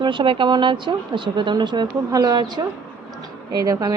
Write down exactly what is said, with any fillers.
তোমরা সবাই কেমন আছো? আশা করি তোমরা সবাই খুব ভালো আছো। এই দেখো আমি